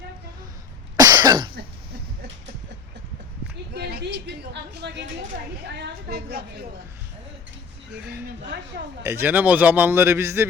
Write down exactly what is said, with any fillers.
İlk geldiği gün aklıma geliyor da hiç ayağını kaldırmıyor. Maşallah. E canım o zamanları bizde